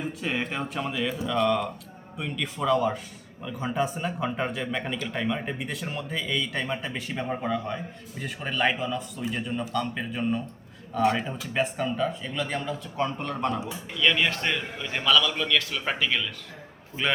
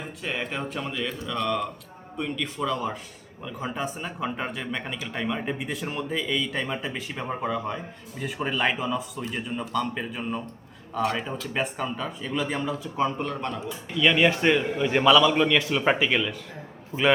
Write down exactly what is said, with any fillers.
হচ্ছে এটা হচ্ছে আমাদের টোয়েন্টি ফোর আওয়ার্স মানে ঘন্টা আছে না, ঘন্টার যে মেকানিক্যাল টাইমার, এটা বিদেশের মধ্যে এই টাইমারটা বেশি ব্যবহার করা হয়, বিশেষ করে লাইট অন অফ সুইচের জন্য, পাম্পের জন্য। আর এটা হচ্ছে ব্যাস কাউন্টার, এগুলো দিয়ে আমরা হচ্ছে কন্ট্রোলার বানাবো। ইয়া নিয়ে আসছে ওই যে মালামালগুলো নিয়ে আসছিল প্র্যাকটিক্যালের।